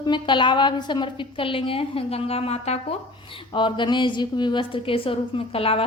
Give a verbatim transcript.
में कलावा भी समर्पित कर लेंगे गंगा माता को, और गणेश जी को भी वस्त्र के स्वरूप में कलावा